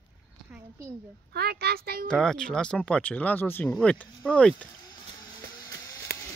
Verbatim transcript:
Hai, împinge. Hai că asta e ultima. Taci, lasă-o în pace, lasă-o singur. Uite, uite.